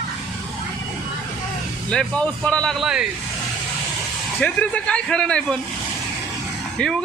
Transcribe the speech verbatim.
लय पाऊस पडा लागलाय. छत्रीचं काय खरं नाही पण हे